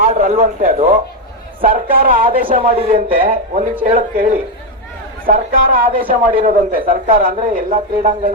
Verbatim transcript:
Order ಅಲ್ವಂತೆ, ಅದು ಸರ್ಕಾರ ಆದೇಶ ಮಾಡಿದೆ ಅಂತೆ. ಒಂದ್ ನಿಮಿಷ ಹೇಳಕ್ ಕೇಳಿ, ಸರ್ಕಾರ ಆದೇಶ ಮಾಡಿರೋದಂತೆ. ಸರ್ಕಾರ ಅಂದ್ರೆ ಎಲ್ಲಾ ಕ್ರೀಡಾಂಗಣ